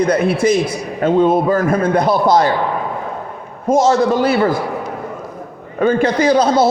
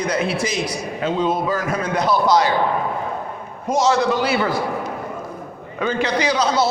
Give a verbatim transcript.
that he takes, and we will burn him in the hellfire. Who are the believers? Ibn Kathir rahimahullah